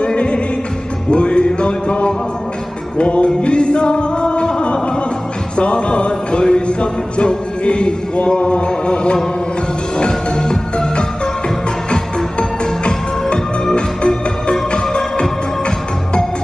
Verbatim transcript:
回來吧，黃雨灑，灑不去心中牽掛。